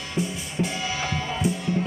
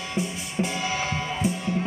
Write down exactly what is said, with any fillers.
(no speech)